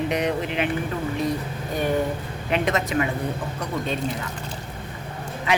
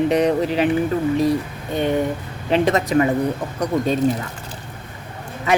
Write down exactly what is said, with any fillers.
രണ്ട് ഒരു രണ്ട് ഉള്ളി രണ്ട് പച്ചമുളക് ഒക്കെ കൂട്ടി അരിഞ്ഞതാണ്.